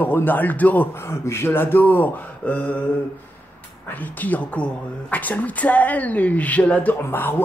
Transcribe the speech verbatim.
Ronaldo, je l'adore. Euh, allez, qui encore? Axel Witsel, je l'adore. Marwan.